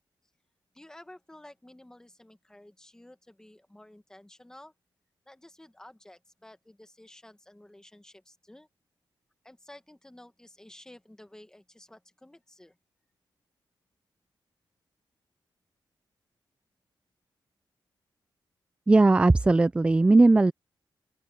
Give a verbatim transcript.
Do you ever feel like minimalism encouraged you to be more intentional? Not just with objects, but with decisions and relationships too? I'm starting to notice a shift in the way I choose what to commit to. Yeah, absolutely. Minimal